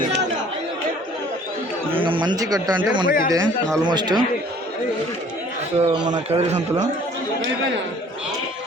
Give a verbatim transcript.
ఇంకా మంచి కట్ట అంటే మనకి ఇదే ఆల్మోస్ట్. సో మన కదిరి సంతలో